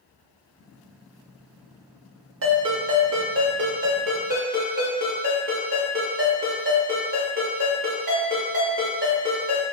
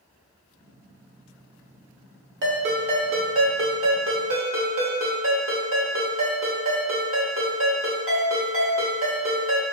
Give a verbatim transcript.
(no speech)